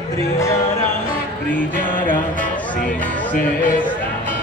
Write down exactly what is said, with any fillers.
Brillará, brillará sin cesar.